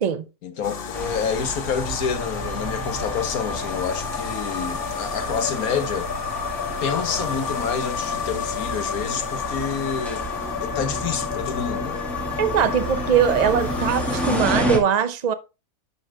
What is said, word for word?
Sim. Então, é isso que eu quero dizer na, na minha constatação, assim, eu acho que a, a classe média pensa muito mais antes de ter um filho, às vezes, porque tá difícil para todo mundo. Exato, e porque ela tá acostumada, eu acho, a